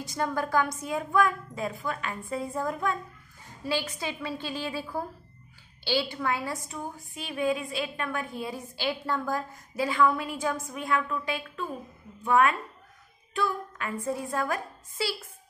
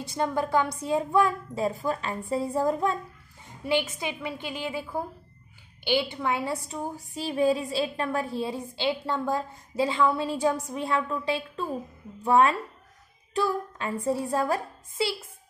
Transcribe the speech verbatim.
Which number comes here? one. Therefore answer is our one. Next statement के लिए देखो, eight minus two. See where is eight number? Here is eight number. Then how many jumps we have to take? two. one, two. Answer is our six.